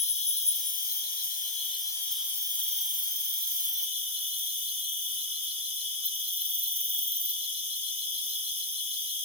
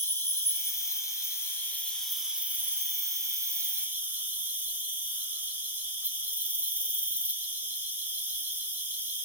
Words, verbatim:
(no speech)